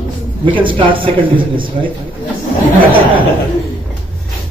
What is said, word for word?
We can start second business, right? Yes.